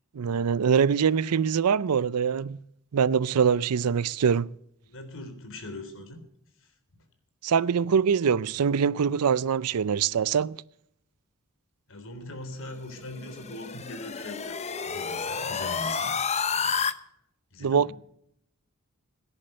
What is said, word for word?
Aynen. Önerebileceğim bir film dizi var mı bu arada ya? Ben de bu sıralar bir şey izlemek istiyorum. Ne tür tür bir şey arıyorsun hocam? Sen bilim kurgu izliyormuşsun. Bilim kurgu tarzından bir şey öner istersen. Ya zombi teması hoşuna gidiyorsa The Walking Dead'i önerebilirim. İzlemediysen. İzlemediysen. The İzledin mi? Walk